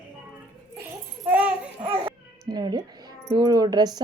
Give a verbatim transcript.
ನೋಡಿ ಇವಳು ಡ್ರೆಸ್